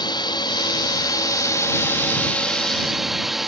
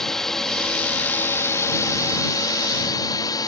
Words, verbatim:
(no speech)